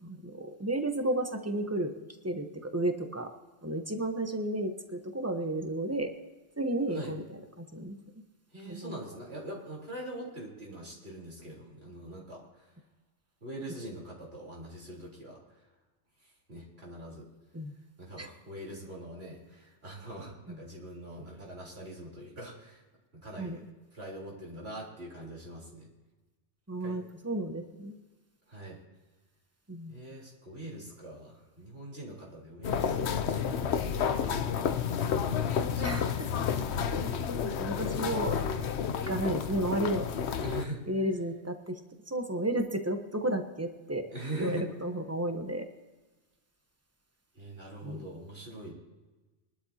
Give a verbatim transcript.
あのウェールズ語が先に来る来てるっていうか、上とかあの一番最初に目につくとこがウェールズ語で、次に英語みたいな感じなんですよね。へえ、そうなんですね。ややプライドを持ってるっていうのは知ってるんですけれども、あのなんかウェールズ人の方とお話しするときはね、必ずなんかウェールズ語のね、あのなんか自分のなんかナショナリズムというか、かなりプライドを持ってるんだなっていう感じがしますね。ああ、やっぱそうなんですね。はい。うん、えー、そっか、ウェールズか。日本人の方でウェールズ。ダメですね、周りのウェールズに行ったって人、そもそもウェールズって ど, どこだっけって言われることの方が多いので。えー、なるほど、面白い。